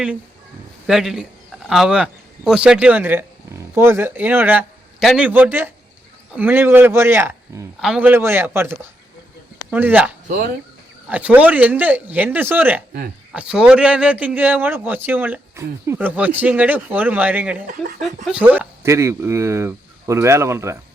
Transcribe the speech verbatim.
battle அவன் ஒரு set வந்துடும் போகுது என்னோட தண்ணி போட்டு மினிவுக்குள்ளே போறியா அவங்களுக்குள்ளே போறியா படுத்துக்கோ முடியுதா சோறு சோறு எந்த எந்த சோறு சோறு இருந்தால் திங்க கூட பொச்சியும் இல்லை ஒரு பொச்சியும் கிடையாது ஒரு மாதிரியும் கிடையாது சோறு சரி ஒரு வேலை பண்ணுறேன்